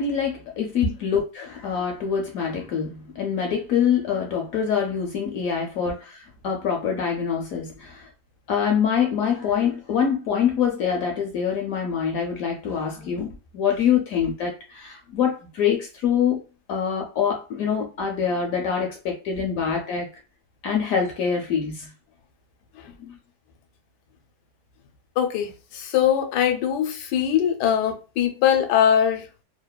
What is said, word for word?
mean, like if we look uh, towards medical, in medical, uh, doctors are using A I for uh, proper diagnosis. Uh, my my point, one point was there that is there in my mind. I would like to ask you, what do you think that what breakthrough uh, or you know are there that are expected in biotech and healthcare fields? Okay, so I do feel uh, people are